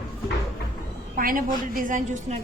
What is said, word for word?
పైన border design చూస్తున్నారు